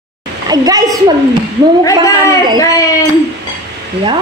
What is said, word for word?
Guys, mag-mumukbang kami guys. Guys,